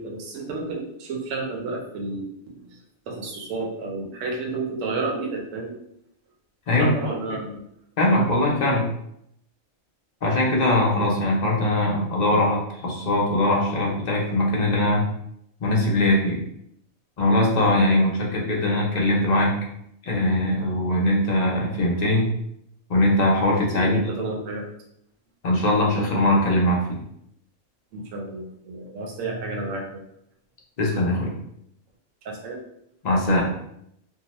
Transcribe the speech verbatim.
بس انت ممكن تشوف شغفك بقى في التخصصات او الحاجات اللي انت ممكن تغيرها بايدك، فاهم؟ صح أيوة، ولا؟ فاهمك والله فاهمك. عشان كده أنا خلاص يعني قررت إن أنا أدور على التخصصات وأدور على الشغف بتاعي في المكان اللي أنا مناسب ليا فيه. أنا والله يا اسطى يعني متشكر جدا إن أنا اتكلمت معاك، آه، وإن أنت فهمتني، وإن أنت حاولت حبيبي انت تساعدني. طبعا حاجة. إن شاء الله مش آخر مرة أتكلم معاك فيه. ان شاء الله. لو عايز اي حاجه انا معاك. تسلم يا أخوي. عايز حاجه؟ مع السلامة.